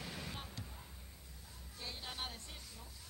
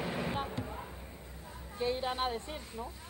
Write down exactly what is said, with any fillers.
¿Qué irán a decir, no?